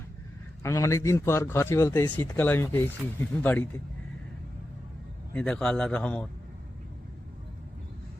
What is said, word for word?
আমি অনেকদিন পর ঘরে বলতে এই শীতকাল আমি পেয়েছি বাড়িতে। এই দেখো আল্লাহর রহমত।